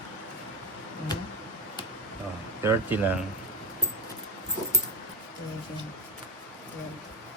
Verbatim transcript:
Oh, thirty lang.